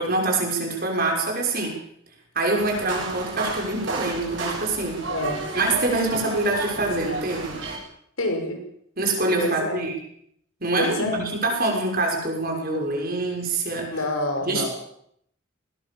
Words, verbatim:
não está cem por cento formado, só que assim, aí eu vou entrar num ponto que eu acho que é bem polêmico, né? Tipo assim, mas teve a responsabilidade de fazer, não teve? Teve. Não escolheu fazer? Não é? A gente não tá falando de um caso que houve uma violência. Não, gente, não.